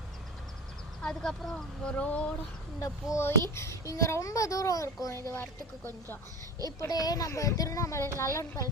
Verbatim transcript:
அதுக்கப்புறம் அங்கே ரோடு இந்த போய் இங்கே ரொம்ப தூரம் இருக்கும் இது வரத்துக்கு கொஞ்சம். இப்படியே நம்ம திருவண்ணாமலை நல்லன்